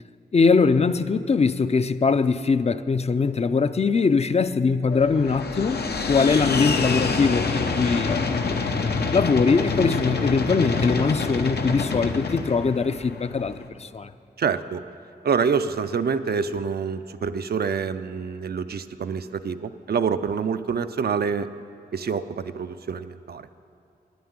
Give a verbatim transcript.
E allora, innanzitutto, visto che si parla di feedback principalmente lavorativi, riusciresti ad inquadrarmi un attimo qual è l'ambiente lavorativo in cui lavori e quali sono eventualmente le mansioni in cui di solito ti trovi a dare feedback ad altre persone? Certo. Allora io sostanzialmente sono un supervisore, mhmm, logistico amministrativo e lavoro per una multinazionale che si occupa di produzione alimentare.